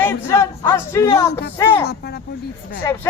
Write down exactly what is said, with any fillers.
Przejrzeć, aż przyjął, Pala policja.